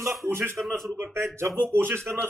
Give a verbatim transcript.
कोशिश करना शुरू करता है, जब वो कोशिश करना